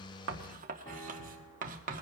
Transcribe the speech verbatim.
(no speech)